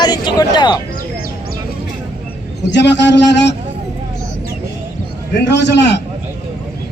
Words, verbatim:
ఉద్యమకారులారా, రెండు రోజుల